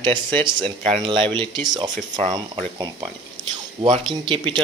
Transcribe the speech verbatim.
assets and current liabilities of a firm or a company. Working capital